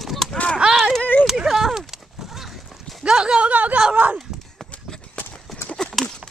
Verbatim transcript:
Ah, here you go. Go, go, go, go, run.